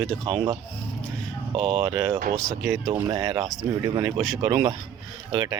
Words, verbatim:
दिखाऊंगा और हो सके तो मैं रास्ते में वीडियो बनाने की कोशिश करूंगा अगर टाइम